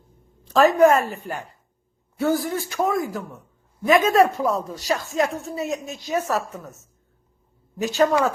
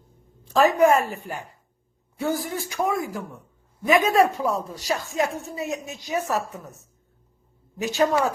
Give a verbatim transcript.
Ay müəlliflər, gözünüz kör idi mi? Ne kadar pul aldınız? Şəxsiyyətinizi ne, neçəyə satdınız? Neçə manat